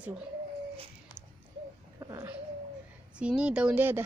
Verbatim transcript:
Sini daun dia dah